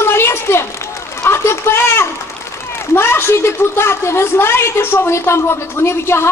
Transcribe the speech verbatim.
журналісти, а тепер наші депутати, ви знаєте, що вони там роблять? Вони витягають